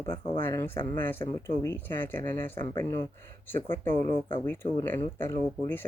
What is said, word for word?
ภควาลังสัมมาสัมพุทโธวิชาจารณะสัมปันโนสุขโตโลกวิทูลอนุตตโลปุริส